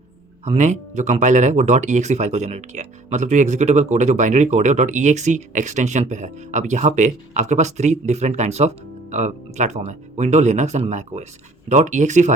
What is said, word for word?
हमने जो कंपाइलर है वो डॉट ई एक्स ई फाइल को जनरेट किया है, मतलब जो एग्जीक्यूटेबल कोड है, जो बाइनरी कोड है वो dot E x e extension पे है। अब यहाँ पे आपके पास three different kinds of platform है, window, Linux and Mac OS. Dot E x E